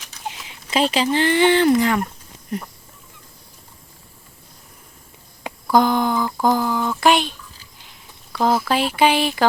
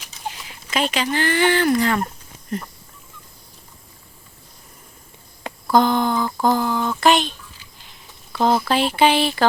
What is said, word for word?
ไก่ก็งามงามกอกอไก่กอไก่ไก่กอ